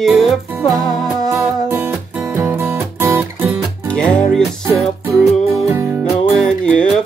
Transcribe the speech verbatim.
your fall. Carry yourself through when you